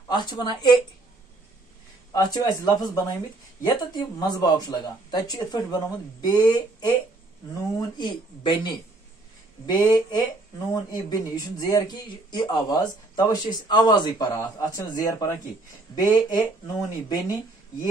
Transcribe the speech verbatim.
अत वन ए अत लफ्ज बन यत मजबाव लगान तत इत बनोमुत बे ए नून ई बेनी बे ए नून ई बेनी यह जेर की ई आवाज तवे आवाज परान अत जेर परान की बे ए नून ई बेनी